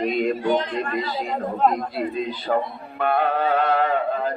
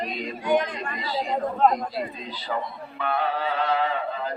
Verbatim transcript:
প্রতিবেশী নবীজির সম্মান